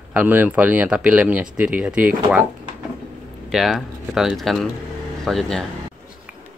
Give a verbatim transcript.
aluminium foilnya tapi lemnya sendiri, jadi kuat ya. Kita lanjutkan selanjutnya.